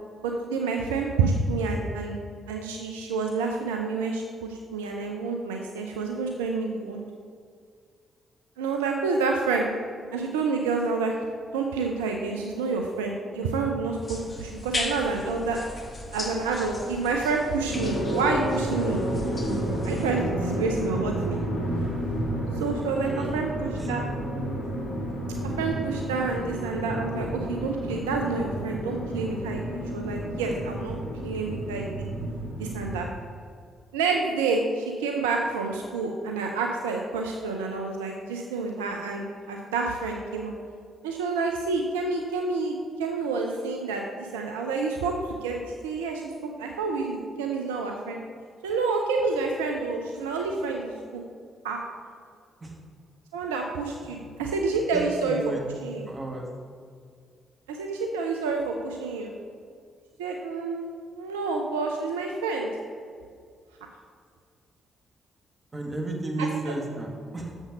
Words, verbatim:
But today my friend pushed me and and, and she she was laughing at me when she pushed me and I wound myself. She was even showing me the wound. And I was like, who is that friend? And she told me girls, I was like, don't play with her again. She's not your friend. Your friend will not supposed to push you. Because I know as an elder, as an adult, if my friend pushed me, why are you pushing me? My friend is disgracing or what me. So she was like, my friend pushed her. My friend pushed her and this and that. I was like, okay, don't play. That's not your friend. Don't play with her again. She was like, yes, I will not play with her again. This and that. Next day, she came back from school and I asked her a question and I was like, just with her and her, that friend came up. And she was like, see, Kemi, Kemi, Kemi was saying that this and that. I was like, you spoke to Kemi? She said, yeah, she spoke. I thought we, Kemi is not our friend. She said, no, Kemi is my friend. No, she's my only friend in school. Ah, someone that pushed you. I said, did she tell you sorry for pushing you? I said, did she tell you sorry for pushing you? She said, mm, no, but she's my friend. And everything makes sense now.